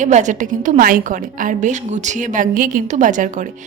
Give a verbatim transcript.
বাজারটা কিন্তু মাই করে আর বেশ গুছিয়ে বাগিয়ে কিন্তু বাজার করে।